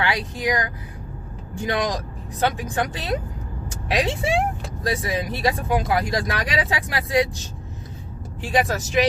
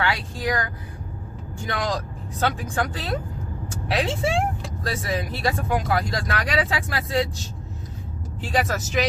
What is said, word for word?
I hear, you know, something, something, anything, listen, he gets a phone call. He does not get a text message. He gets a straight